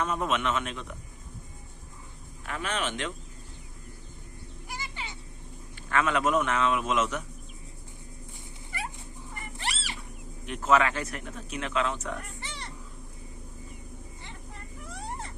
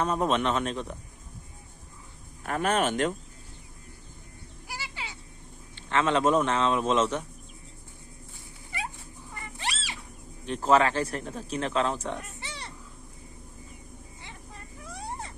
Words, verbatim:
आमा पो भन्न भनेको त आमा भन्देऊ आमालाई बोलाउ न आमालाई बोलाउ त के कराकै छैन त किन कराउँछस्